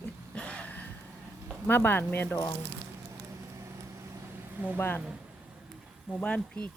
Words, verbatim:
มาบ้านแม่ดองหมู่บ้านหมู่บ้านพี่